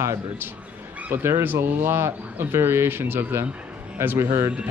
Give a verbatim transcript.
hybrids. But there is a lot of variations of them, as we heard.